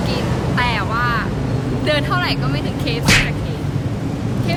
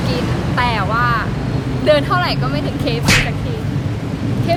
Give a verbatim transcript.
กินแต่ว่าเดินเท่าไหร่ก็ไม่ถึง เค เอฟ ซี สักที